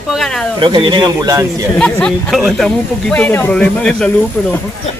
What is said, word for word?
Fue ganado. Creo que viene en ambulancia. Sí, sí. Estamos un poquito bueno. con problemas de salud, pero...